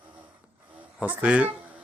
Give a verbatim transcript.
Hastayı